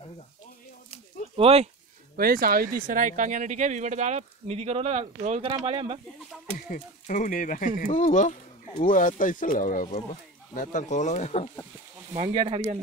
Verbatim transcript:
ඔයි ඔය සාවිති ඉස්සරහා එක්කන් යන ටිකේ විවට දාලා මිදි කරවල රෝල් කරන් බලයන් බා. ඌ නේද? ඌ බා. ඌ ආත්තා ඉස්සලා ආවා බබා. නැත්තම් කොහොලව මං ගියට හරියන්නේ